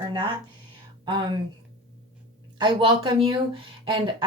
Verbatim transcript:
or not. Um, I welcome you, and